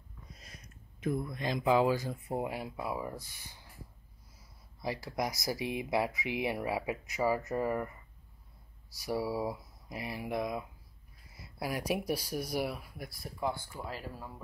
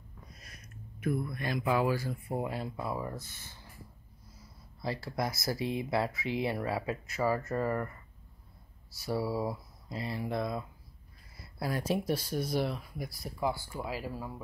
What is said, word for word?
two amp hours and four amp hours. High capacity battery and rapid charger. So and uh, and I think this is uh, that's the cost to item number.